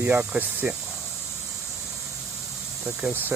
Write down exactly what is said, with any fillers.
якості. Таке все